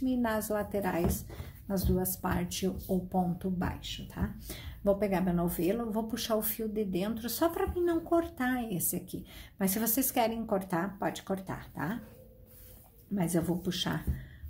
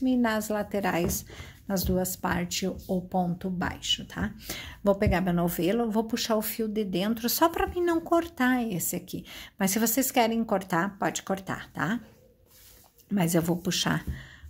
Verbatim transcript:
e nas laterais, nas duas partes, o ponto baixo, tá? Vou pegar meu novelo, vou puxar o fio de dentro, só pra mim não cortar esse aqui. Mas se vocês querem cortar, pode cortar, tá? Mas eu vou puxar